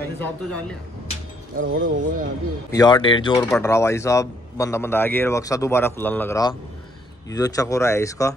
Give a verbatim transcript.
हिसाब तो जान लिया यार, हो गए यहाँ भी यार। डेढ़ जोर पड़ रहा भाई साहब, बंदा बंदा गियर बक्सा दोबारा खुलने लग रहा। ये जो चकोरा है इसका